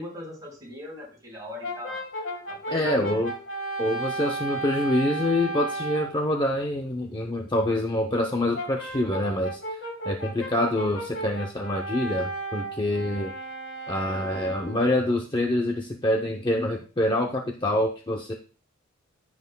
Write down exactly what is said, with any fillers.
Muitas essa seguindo, né? Porque a ordem tá... tá é, ou, ou você assume o prejuízo e bota esse dinheiro para rodar em, em talvez uma operação mais lucrativa, né? Mas é complicado você cair nessa armadilha, porque a, a maioria dos traders eles se perdem querendo recuperar o capital que você